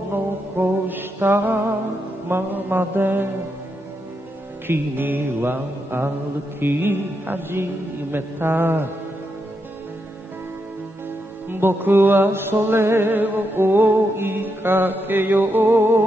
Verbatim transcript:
残したままで君は歩き始めた。僕はそれを追いかけよう。